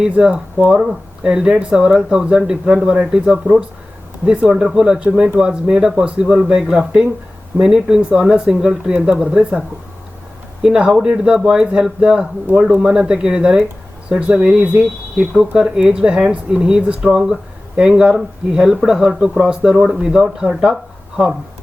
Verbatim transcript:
is uh, for yielded several thousand different varieties of fruits. This wonderful achievement was made possible by grafting many twigs on a single tree ಅಂತ ಬರೆದ್ರೆ ಸಾಕು. ಇನ್ನು how did the boys help the old woman ಅಂತ ಕೇಳಿದ್ದಾರೆ. So it's a very easy. He took her aged hands in his strong young arm. He helped her to cross the road without hurt of harm.